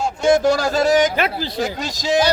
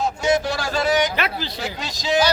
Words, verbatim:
दोन हजार एक एकवीसशे